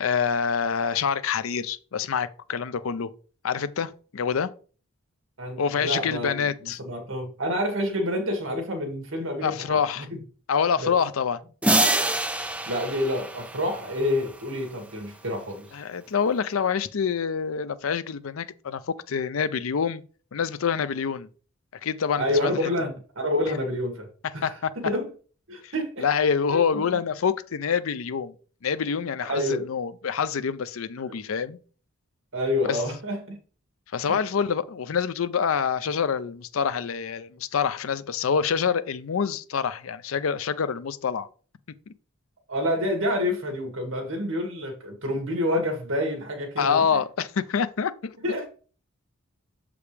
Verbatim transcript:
آه شعرك حرير، بسمعك الكلام ده كله، عارف انت الجو ده. عن- وفي عشق لا ما البنات. ما سمعتهم. انا عارف عشق البنات عشان عارفها من فيلم امير البحار. افراح، اول افراح بس طبعا. لا دي لا افراح ايه بتقول ايه؟ طب دي مش فاكرها خالص. آه، لو اقول لك لو عشت، لو في عشق البنات انا فقت نابليون، والناس بتقولها نابليون، اكيد طبعا انت ايوه سمعت انا الحته. بقولها انا بقولها نابليون فعلا. لا هي هو بيقول انا فقت نابليون، نابليون يعني حظ ايوه النوم، حظ اليوم بس بالنوبي، فاهم. ايوه اه. بس فصباح الفل بقى. وفي ناس بتقول بقى شجر المصطلح، اللي هي المصطلح في ناس، بس هو شجر الموز طرح، يعني شجر شجر الموز طلع. اه لا دي دي عارفها دي، وكان بعدين بيقول لك ترومبيلي وجف باين حاجه كده. اه